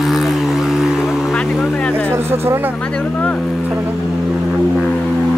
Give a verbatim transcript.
माथि गरौँ न यार छोरा छोरा न माथि गरौँ न छोरा न